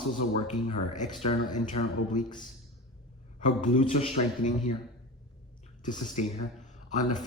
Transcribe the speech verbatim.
muscles are working, her external, internal obliques. Her glutes are strengthening here to sustain her. On the